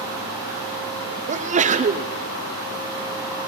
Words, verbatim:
(no speech)